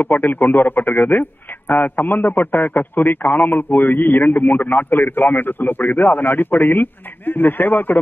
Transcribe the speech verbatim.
கட்டுப்பாட்டில் கொண்டு வரப்பட்டிருக்கிறது. சம்பந்தப்பட்ட கஸ்தூரி காணாமல் போய் இரண்டு மூன்று நாட்கள் இருக்கலாம் என்று சொல்லப்படுகிறது. அதன் அடிப்படையில் இந்த சேவாக்கிடம்